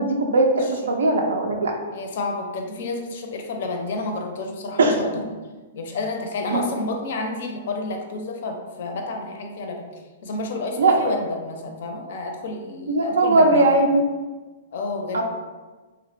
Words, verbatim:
دي كوباية قرفة اشربيها، لأ باقول لِك لأ. هي صعبة بجد، في ناس بتشرب قرفة بلبن، دي أنا ما جربتهاش بصراحة مش هاقدر، يعني مش قادرة أتخيل، أنا أصلًا بطني عندي حوار اللاكتوز ده ف فباتعب من أي حاجة فيها لبن، مثلًا باشرب الآيس لأ. كوفي وأندم مثلًا فاهمة؟ أ أدخل يا أدخل خبر يا بكتيريا، عيني! آه بجد.